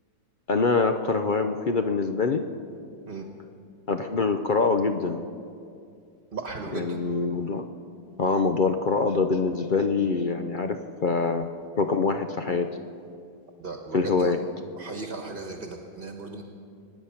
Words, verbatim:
أنا أكتر هواية مفيدة بالنسبة لي، إمم. أنا باحب القراءة جدًا. لأ حلو جدًا. يعني موضوع آه، موضوع القراءة ده بالنسبة لي يعني عارف رقم واحد في حياتي، ده في بجد الهوايات. باحييك على حاجة زي كده، إن هي برضه